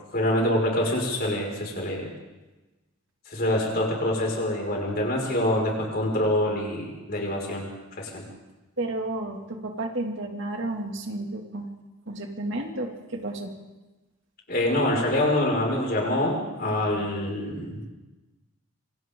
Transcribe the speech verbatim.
Generalmente por precaución se suele, se suele, se suele hacer todo este proceso de, bueno, internación, después control y derivación recién. Pero tu papá te internaron sin tu consentimiento, ¿qué pasó? Eh, no, en realidad uno de los amigos llamó al,